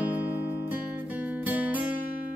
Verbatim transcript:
(no speech)